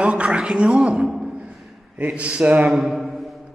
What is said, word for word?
are cracking on. It's um,